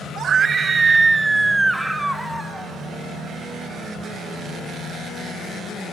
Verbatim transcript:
(no speech)